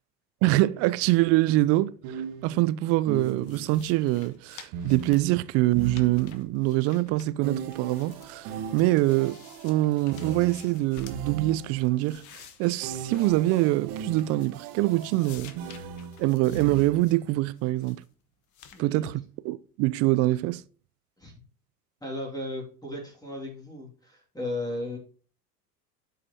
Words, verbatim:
activer le jet d'eau afin de pouvoir euh, ressentir euh, des plaisirs que je n'aurais jamais pensé connaître auparavant. Mais euh, on, on va essayer de, d'oublier ce que je viens de dire. Est-ce, si vous aviez euh, plus de temps libre, quelle routine euh, aimer- aimeriez-vous découvrir par exemple? Peut-être le tuyau dans les fesses? Alors, euh, pour être franc avec vous, euh,